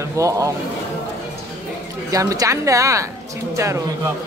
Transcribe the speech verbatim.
bohong. Jangan bercanda, cinta loh.